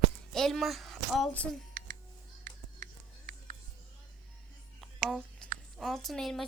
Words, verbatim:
Elma, altın. Alt, altın elma